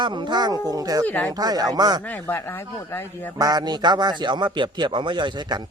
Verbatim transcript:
ข้ามทางกรุงแถบกรุงไทยเอามาบาทหลายโพดหลายเดียบาทนี่ก็ว่าสิเอามาเปรียบเทียบเอามาย่อยใช้กัน